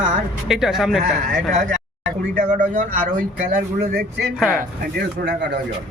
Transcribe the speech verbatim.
আর এটা সামনেটা এটা কুড়ি টাকা ডজন, আর ওই কালার গুলো দেখছেন দেড়শো টাকা ডজন।